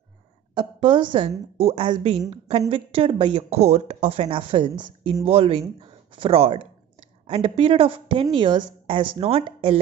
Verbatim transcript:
A person who has been convicted by a court of an offence involving fraud and a period of ten years has not elect